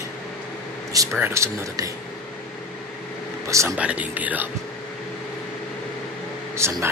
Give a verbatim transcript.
You spared us another day. But somebody didn't get up. Somebody